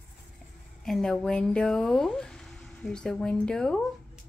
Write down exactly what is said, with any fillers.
And the window. Here's the window.